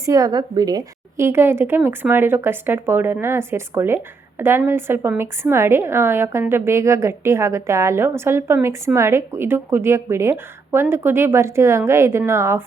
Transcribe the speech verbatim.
ಬಿಸಿ ಆಗಕ್ಕೆ ಬಿಡಿ. ಈಗ ಇದಕ್ಕೆ ಮಿಕ್ಸ್ ಮಾಡಿರೋ ಕಸ್ಟರ್ಡ್ ಪೌಡರ್ನ ಸೇರಿಸ್ಕೊಳ್ಳಿ. ಅದಾದಮೇಲೆ ಸ್ವಲ್ಪ ಮಿಕ್ಸ್ ಮಾಡಿ, ಯಾಕಂದರೆ ಬೇಗ ಗಟ್ಟಿ ಆಗುತ್ತೆ ಹಾಲು. ಸ್ವಲ್ಪ ಮಿಕ್ಸ್ ಮಾಡಿ ಇದು ಕುದಿಯೋಕ್ಕೆ ಬಿಡಿ. ಒಂದು ಕುದಿ ಬರ್ತಿದ್ದಂಗೆ ಇದನ್ನು ಆಫ್